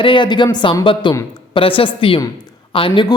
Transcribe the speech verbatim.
വളരെയധികം സമ്പത്തും പ്രശസ്തിയും അനുകൂല